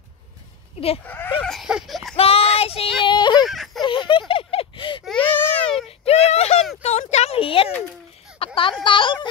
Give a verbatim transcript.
Bye, see you. Chú con trắng hiện. Tám tám.